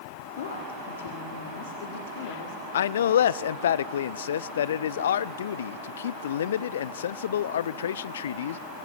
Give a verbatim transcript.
I no less emphatically insist that it is our duty to keep the limited and sensible arbitration treaties